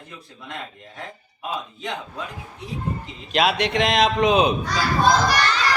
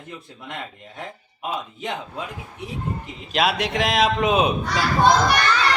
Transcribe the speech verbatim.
सहयोग से बनाया गया है और यह वर्ग एक के क्या देख रहे हैं आप लोग?